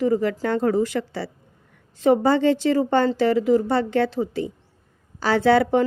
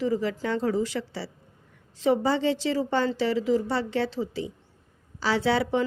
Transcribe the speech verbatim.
दुर्घटना घडू शकतात. सौभाग्याचे रूपांतर दुर्भाग्यात होते. आजारपण